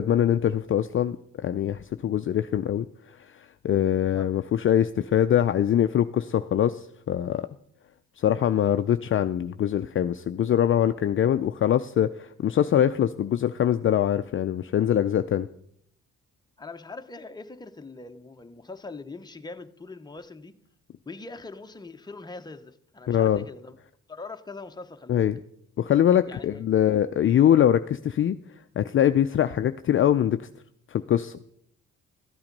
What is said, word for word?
اتمنى ان انت شفته اصلا، يعني حسيته جزء رخم قوي. آه، ما فيهوش اي استفادة، عايزين يقفلوا القصة وخلاص. ف بصراحة ما رضيتش عن الجزء الخامس. الجزء الرابع هو اللي كان جامد وخلاص. المسلسل هيخلص بالجزء الخامس ده لو عارف، يعني مش هينزل اجزاء تاني. انا مش عارف ايه ايه فكره ال- الم- المسلسل اللي بيمشي جامد طول المواسم دي، ويجي اخر موسم يقفله نهايه زي الزفت. انا مش عارف ايه اه. كده، ده مكرره في كذا مسلسل، خلي هي. بالك. وخلي بالك يعني ال- يو لو ركزت فيه هتلاقي بيسرق حاجات كتير قوي من ديكستر في القصة.